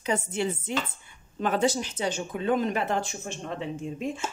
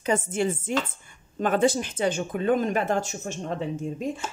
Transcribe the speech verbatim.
كاس ديال الزيت، ما غاداش نحتاجو كله. من بعد غتشوفوا شنو غادا ندير به.